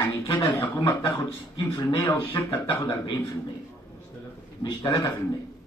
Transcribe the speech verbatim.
يعني كده الحكومه بتاخد ستين في المية والشركه بتاخد أربعين في المية مش ثلاثة في المية.